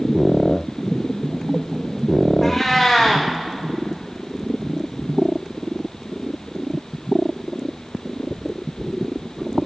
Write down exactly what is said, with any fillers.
(no speech)